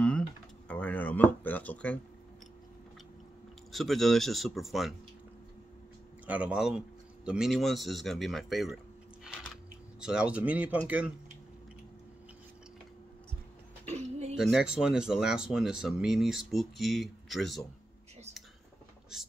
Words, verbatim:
Mm, I ran out of milk, but that's okay. Super delicious, super fun. Out of all of them, the mini ones is gonna be my favorite. So that was the mini pumpkin. The next one is the last one. Is a mini spooky drizzle.